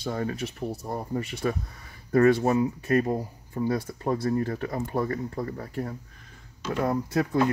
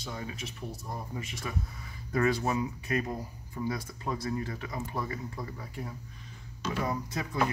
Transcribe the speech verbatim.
side, it just pulls off. And there's just a, there is one cable from this that plugs in. You'd have to unplug it and plug it back in. But um, typically you